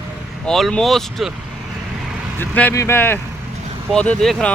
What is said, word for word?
almost जितने भी मैं पौधे देख रहा